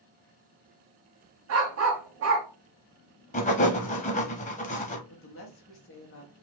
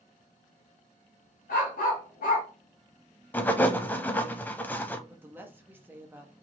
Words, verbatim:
But the less we say about